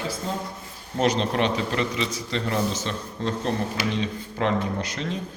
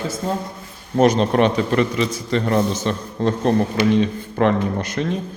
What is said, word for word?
Можна прати при тридцяти градусах в легкому в пральній машині.